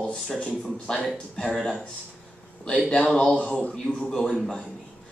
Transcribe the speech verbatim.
stretching from planet to paradise. Lay down all hope, you who go in by me.